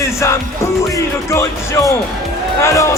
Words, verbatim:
Les âmes pourries de corruption. Alors